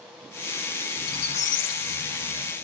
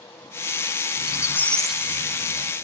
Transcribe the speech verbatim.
(no speech)